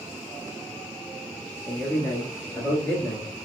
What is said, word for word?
And every night, about midnight,